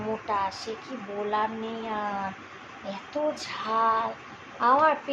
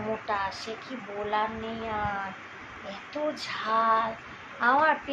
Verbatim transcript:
মোটা, সে কি বলার নেই আর, এত ঝাল। আমার